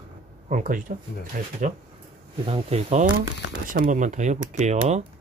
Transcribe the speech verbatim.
안 꺼지죠? 네. 잘 끄죠? 이 상태에서 다시 한 번만 더 해볼게요.